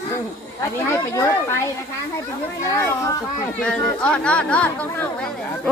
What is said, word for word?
อันนี้ให้ประยุทธ์ไปนะคะให้ประยุทธ์ได้อ้อนอ้อนอ้อนต้องเข้าไว้เลย